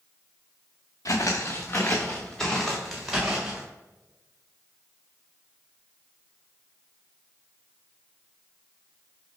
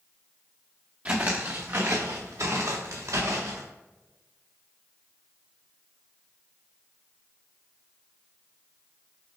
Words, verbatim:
(no speech)